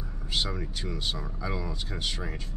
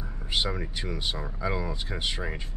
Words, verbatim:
or seventy-two in the summer. I don't know, it's kind of strange.